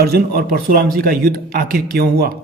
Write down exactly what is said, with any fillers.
अर्जुन और परशुराम जी का युद्ध आखिर क्यों हुआ?